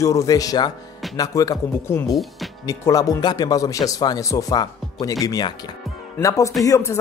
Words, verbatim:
orodhesha na kuweka kumbukumbu ni collab ngapi ambazo ameshazifanya so far kwenye game yake. Na post hiyo